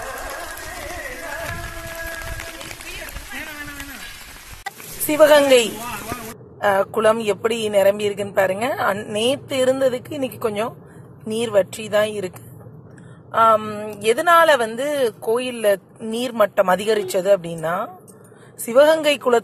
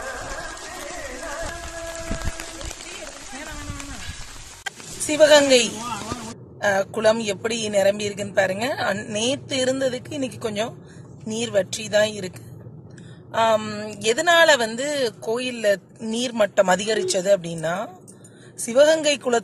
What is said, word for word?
சிவகங்கை குளம் எப்படி நிரம்பி இருக்குன்னு பாருங்க. நேத்து இருந்ததுக்கு இன்னைக்கு கொஞ்சம் நீர் வற்றி தான் இருக்கு. எதனால வந்து கோயில்ல நீர்மட்டம் அதிகரிச்சது அப்படின்னா, சிவகங்கை குள